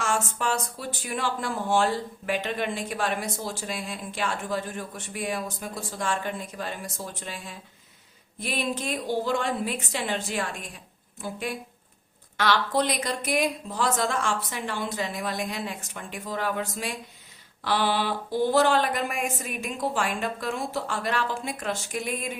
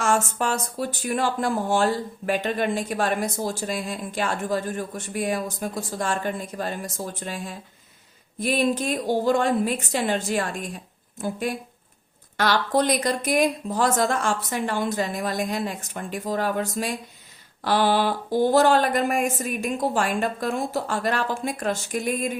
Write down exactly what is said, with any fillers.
आसपास कुछ you know अपना माहौल बेटर करने के बारे में सोच रहे हैं, इनके आजू बाजू जो कुछ भी है उसमें कुछ सुधार करने के बारे में सोच रहे हैं। ये इनकी ओवरऑल मिक्स्ड एनर्जी आ रही है। ओके, आपको लेकर के बहुत ज्यादा अप्स एंड डाउन्स रहने वाले हैं नेक्स्ट ट्वेंटी फोर आवर्स में। ओवरऑल uh, अगर मैं इस रीडिंग को वाइंड अप करूं तो अगर आप अपने क्रश के लिए ये